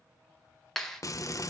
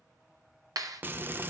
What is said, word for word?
(no speech)